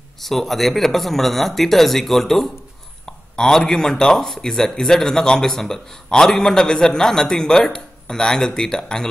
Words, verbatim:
So அதை எப்படி represent பண்ணுறதுன்னா theta is equal to argument of Z. Z இருந்தால் complex number. Argument of இசட்னா nothing but அந்த angle theta, angle